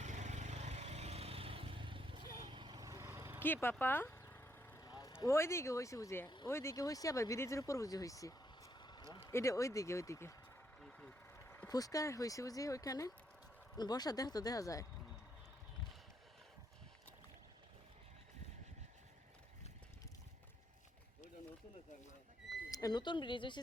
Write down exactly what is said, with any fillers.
কি পাপা ওই দিকে হয়েছে বুঝে ওই দিকে হয়েছে আবার ব্রিজের উপর বুঝে হয়েছে এটা ওই দিকে ওই দিকে ফুচকা হয়েছে বুঝি ওইখানে বর্ষা দেখা তো দেখা যায় নতুন ব্রিজ হয়েছে